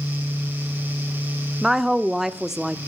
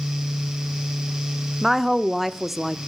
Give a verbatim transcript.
My whole life was like